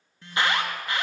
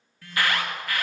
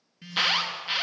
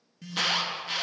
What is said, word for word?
(no speech)